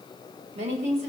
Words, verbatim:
Many things have